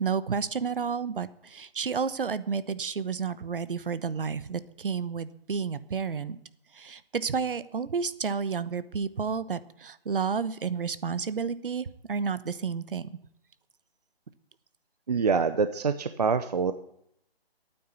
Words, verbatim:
no question at all, but she also admitted she was not ready for the life that came with being a parent. That's why I always tell younger people that love and responsibility are not the same thing. Yeah, that's such a powerful